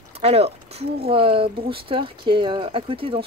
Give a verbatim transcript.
Alors, pour euh, Brewster qui est euh, à côté dans